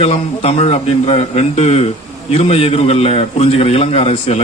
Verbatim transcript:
தமிழ் அப்படின்ற ரெண்டு இருமை எதிர்வுகள்ல புரிஞ்சுக்கிற இலங்கை அரசியல்